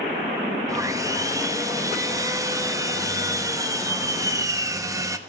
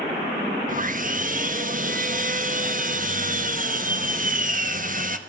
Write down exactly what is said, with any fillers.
(no speech)